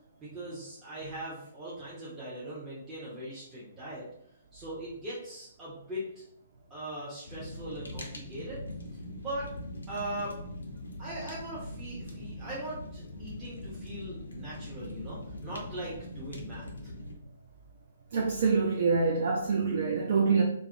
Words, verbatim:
because I have all kinds of diet. I don't maintain a very strict diet. So it gets a bit uh, stressful and complicated. But uh, I, I want to feel, I want eating to feel natural, you know, not like doing math. Absolutely right. Absolutely right. I totally